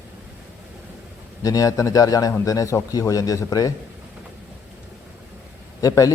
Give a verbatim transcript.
ਜਿੰਨੀਆਂ ਤਿੰਨ ਚਾਰ ਜਾਣੇ ਹੁੰਦੇ ਨੇ ਸੌਖੀ ਹੋ ਜਾਂਦੀ ਹੈ ਸਪਰੇਅ। ਇਹ ਪਹਿਲੀ